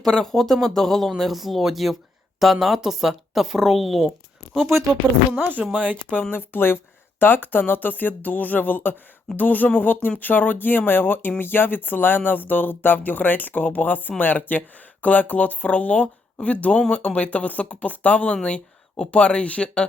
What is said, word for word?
Переходимо до головних злодіїв – Танатоса та Фролло. Обидва персонажі мають певний вплив. Так, Танатос є дуже, дуже могутнім чародієм, а його ім'я відсилає нас до давньогрецького бога смерті. Коли Клод Фролло, відомий та високопоставлений у Парижі